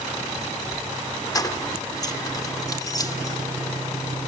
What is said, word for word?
(no speech)